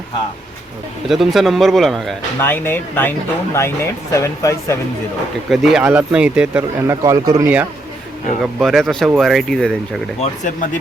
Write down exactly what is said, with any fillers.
हां. अच्छा, तुमचा नंबर बोला ना काय? Nine eight nine to nine eight seven five seven zero. Okay, कधी आलात ना इथे तर यांना कॉल करून या. बऱ्याच अशा व्हरायटीज आहेत त्यांच्याकडे. व्हॉट्सॲपमध्ये